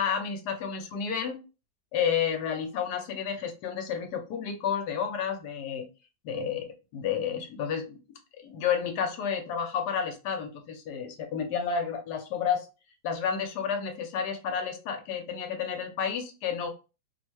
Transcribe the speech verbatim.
administración en su nivel eh, realiza una serie de gestión de servicios públicos, de obras, de, de, de eso. Entonces, yo en mi caso he trabajado para el Estado, entonces eh, se acometían la, las obras, las grandes obras necesarias para el Estado que tenía que tener el país, que no